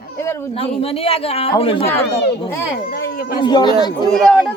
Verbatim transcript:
এবার বুঝি মানে আগে